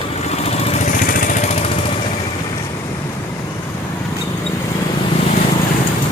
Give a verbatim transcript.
(no speech)